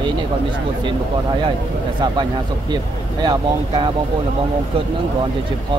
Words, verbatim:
นี่ก่อนมีสมุดเสียนบุกรไทยแต่สาปัญหาสกเพียบพยาบองกาบองโอนบองบองเกิดนั่งก่อนจะจุดพอ